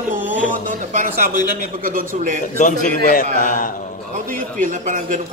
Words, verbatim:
mo, no, parang sabi nila may pagka Don Zuleta. Don Zuleta. How do you feel na parang ganun